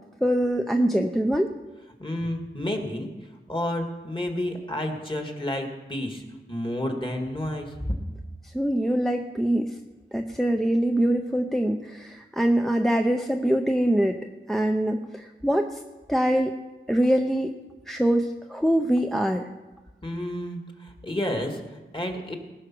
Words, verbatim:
Full and gentle one? Mm, maybe, or maybe I just like peace more than noise. So you like peace. That's a really beautiful thing. And uh, there is a beauty in it. And what style really shows who we are. Mm, yes, and it